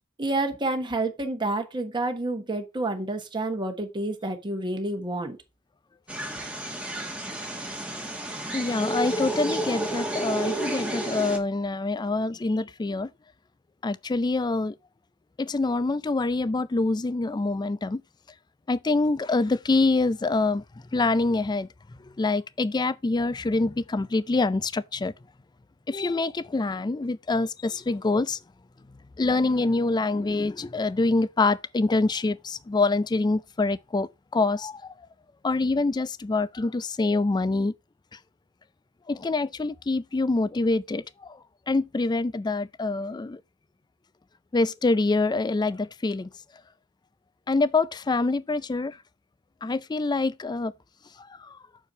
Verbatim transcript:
Ear can help in that regard. You get to understand what it is that you really want. Yeah, I totally get that. Uh, I do get that. Uh, in, uh, I was in that fear. Actually, uh, it's normal to worry about losing uh, momentum. I think uh, the key is uh, planning ahead. Like a gap year shouldn't be completely unstructured. If you make a plan with uh, specific goals, learning a new language, uh, doing part internships, volunteering for a co- cause, or even just working to save money, it can actually keep you motivated and prevent that uh, wasted year uh, like that feelings. And about family pressure, I feel like uh,